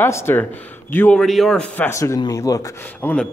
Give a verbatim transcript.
faster. You already are faster than me. Look, I'm gonna